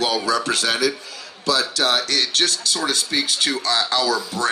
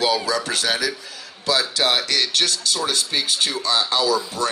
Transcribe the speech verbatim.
well represented, but uh, it just sort of speaks to uh, our brand.